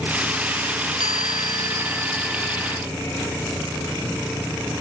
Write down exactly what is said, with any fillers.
(no speech)